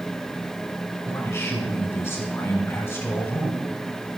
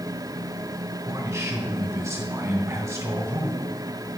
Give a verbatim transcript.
Why should we be supplying past all hope?